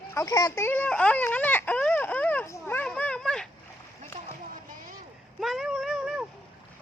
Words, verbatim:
เอาแขนตีแล้วเอออย่างนั้นแหละเออเออมามามา